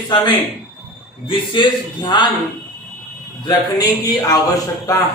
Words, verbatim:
समय विशेष ध्यान रखने की आवश्यकता है।